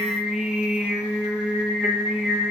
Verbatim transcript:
(no speech)